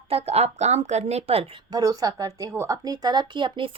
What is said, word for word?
तक आप काम करने पर भरोसा करते हो, अपनी तरक्की, अपनी